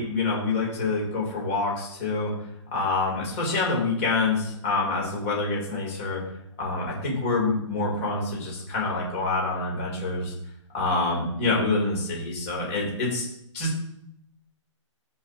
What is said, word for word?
You know, we like to go for walks too, um, especially on the weekends um, as the weather gets nicer. Uh, I think we're more prone to just kind of like go out on adventures. Um, you know, we live in the city, so it, it's just